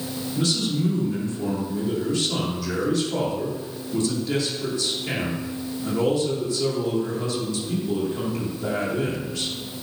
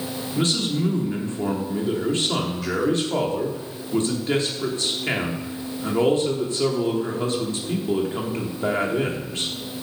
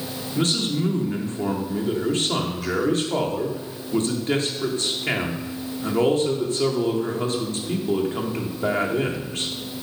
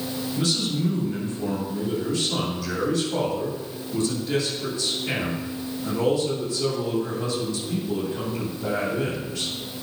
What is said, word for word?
Missus Moon informed me that her son, Jerry's father, was a desperate scamp, and also that several of her husband's people had come to bad ends.